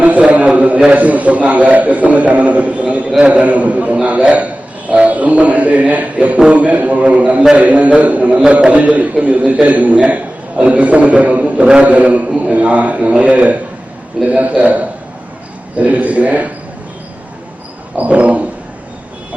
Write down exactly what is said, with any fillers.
நிறைய விஷயங்கள் சொன்னாங்க. கிருஷ்ணமூர்த்தி அண்ணனை பற்றி சொன்னாங்க, பிள்ளையார் பற்றி சொன்னாங்க. ரொம்ப நன்றிங்க. எப்பவுமே உங்களோட நல்ல எண்ணங்கள் நல்ல பதிவுகள் இப்போ இருந்துட்டே இருக்குங்க. அது கிருஷ்ணமூர்த்தி அண்ணனுக்கும் பிள்ளையாருக்கும் நான் நிறைய இந்த நேரத்தை தெரிவிச்சுக்கிறேன். அப்புறம்